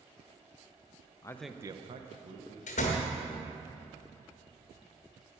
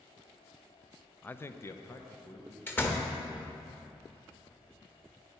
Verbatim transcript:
I think the upcut.